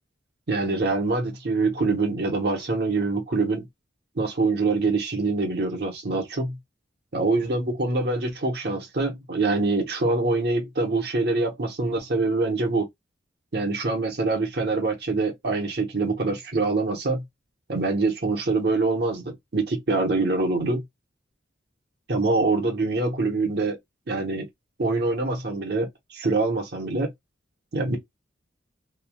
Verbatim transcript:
Yani Real Madrid gibi bir kulübün ya da Barcelona gibi bir kulübün nasıl oyuncular geliştirdiğini de biliyoruz aslında az çok. Ya o yüzden bu konuda bence çok şanslı. Yani şu an oynayıp da bu şeyleri yapmasının da sebebi bence bu. Yani şu an mesela bir Fenerbahçe'de aynı şekilde bu kadar süre alamasa ya bence sonuçları böyle olmazdı. Bitik bir Arda Güler olurdu. Ama orada dünya kulübünde yani oyun oynamasan bile, süre almasan bile ya